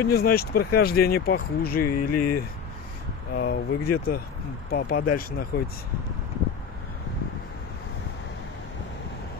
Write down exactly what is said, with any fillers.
Сегодня, значит, прохождение похуже, или а, вы где-то подальше находитесь.